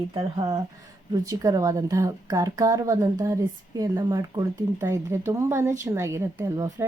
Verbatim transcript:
ಈ ತರಹ ರುಚಿಕರವಾದಂತಹ ಖಾರ ಖಾರವಾದಂತಹ ರೆಸಿಪಿಯನ್ನು ಮಾಡಿಕೊಂಡು ತಿಂತಾ ಇದ್ದರೆ ತುಂಬಾ ಚೆನ್ನಾಗಿರುತ್ತೆ ಅಲ್ವಾ ಫ್ರೆಂಡ್ಸ್.